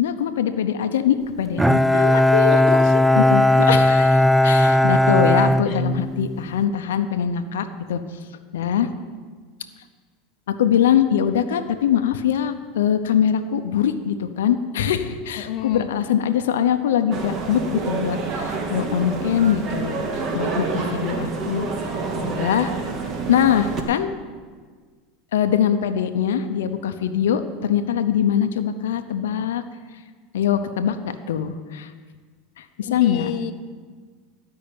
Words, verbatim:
Enggak, aku mah pede-pede aja nih, kepedean. Gitu ya, aku dalam hati tahan-tahan pengen ngakak gitu. Dah. Aku bilang, ya udah Kak, tapi maaf ya, e, kameraku burik gitu kan. Aku beralasan aja soalnya aku lagi gabut gitu kan. Mungkin gitu. Udah. Nah, kan e, dengan pedenya dia buka video, ternyata lagi di mana coba Kak, tebak. Ayo ketebak gak tuh? Bisa nggak?